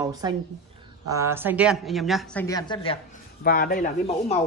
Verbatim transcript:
màu xanh à, xanh đen anh em nhá, xanh đen rất đẹp. Và đây là cái mẫu màu